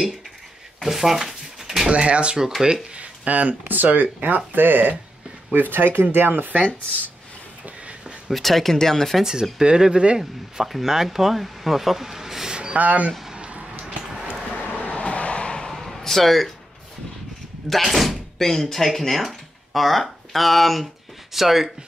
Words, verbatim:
the front of the house real quick. And so out there, we've taken down the fence. We've taken down the fence. There's a bird over there. Fucking magpie. Motherfucker. Um, so that's been taken out. Alright. Um, so